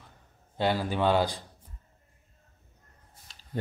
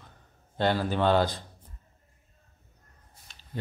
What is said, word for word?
जय नंदी महाराज।